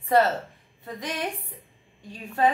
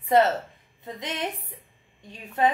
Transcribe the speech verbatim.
So for this, you first